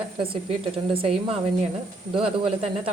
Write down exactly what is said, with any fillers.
Recipe ഇട്ടിട്ടുണ്ട്. Same മാവ് തന്നെയാണ്. ഇതും അതുപോലെ തന്നെ